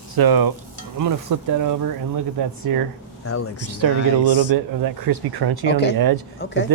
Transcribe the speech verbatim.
So I'm gonna flip that over and look at that sear. That looks We're starting nice. to get a little bit of that crispy crunchy okay. on the edge. Okay.